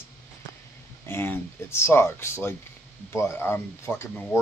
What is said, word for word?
and it sucks. Like, but I'm fucking been working.